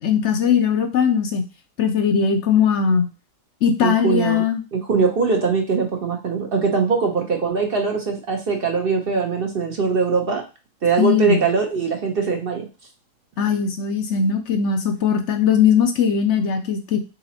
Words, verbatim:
en caso de ir a Europa, no sé, preferiría ir como a En junio, Italia. en junio, julio también, que es la época más calurosa. Aunque tampoco, porque cuando hay calor, se hace calor bien feo, al menos en el sur de Europa, te da golpe de Sí, calor y la gente se desmaya. ay, eso dicen, ¿no? Que no soportan, los mismos que viven allá, que, que